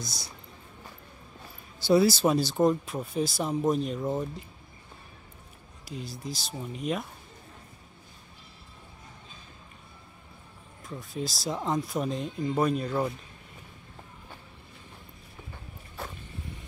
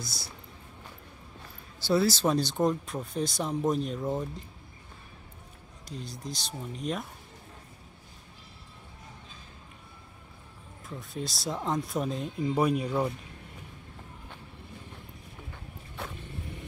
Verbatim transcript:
So this one is called Professor Mbonye Road. It is this one here. Professor Anthony Mbonye Road.